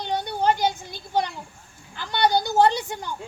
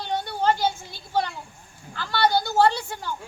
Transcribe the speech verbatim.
வந்து ஓட்டு எலெக்ஷன் நிக்க போறாங்க. அம்மா அது வந்து ஒரு லட்சம்